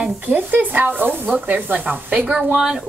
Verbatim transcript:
And get this out. Oh, look, there's like a bigger one.